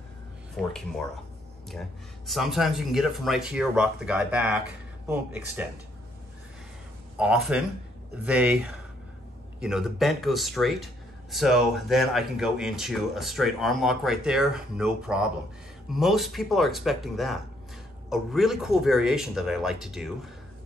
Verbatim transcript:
for Kimura, okay? Sometimes you can get it from right here, rock the guy back, boom, extend. Often they, you know, the bent goes straight, so then I can go into a straight arm lock right there, no problem. Most people are expecting that. A really cool variation that I like to do